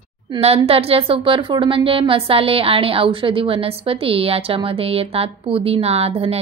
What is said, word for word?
नंतरच्या सुपरफूड म्हणजे मसाले आणि औषधी वनस्पती. याच्यामध्ये येतात पुदिना, धन्याची